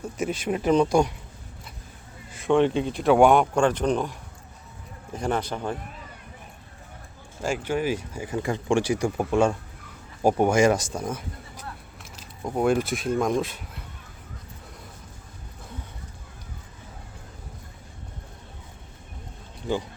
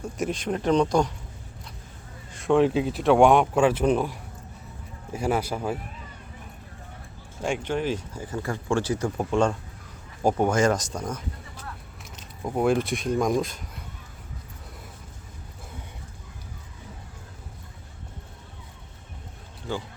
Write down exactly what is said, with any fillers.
তিরিশ মিনিটের মতো শরীরকে কিছুটা ওয়ার্ম আপ করার জন্য এখানে আসা হয়। একজনেরই এখানকার পরিচিত পপুলার অপভাইয়ের রাস্তা না, অপভাই রুচিশীল মানুষ। তো